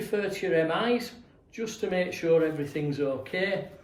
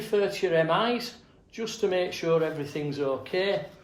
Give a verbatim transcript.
refer to your M Is just to make sure everything's okay.